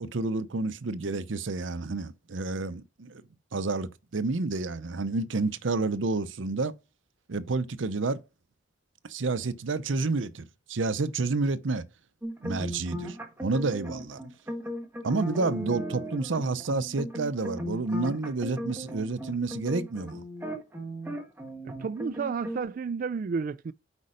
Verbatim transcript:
oturulur konuşulur gerekirse yani hani e, pazarlık demeyeyim de yani hani ülkenin çıkarları doğrultusunda e, politikacılar, siyasetçiler çözüm üretir. Siyaset çözüm üretme merciidir. Ona da eyvallah. Ama bir daha do- toplumsal hassasiyetler de var. Bunların da gözetmesi, gözetilmesi gerekmiyor mu? Toplumsal hassasiyetinde bir gözetim